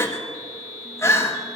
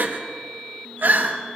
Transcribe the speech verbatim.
(no speech)